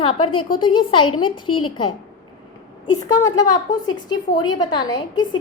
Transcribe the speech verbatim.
यहाँ पर देखो तो ये साइड में थ्री लिखा है, इसका मतलब आपको सिक्सटी फोर ये बताना है कि